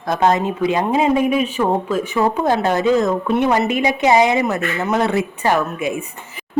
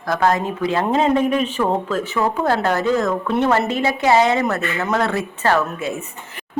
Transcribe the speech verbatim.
പാനിപൂരി അങ്ങനെ എന്തെങ്കിലും ഒരു ഷോപ്പ് ഷോപ്പ് വേണ്ട, ഒരു കുഞ്ഞു വണ്ടിയിലൊക്കെ ആയാലും മതി, നമ്മൾ റിച്ച് ആവും ഗൈസ്.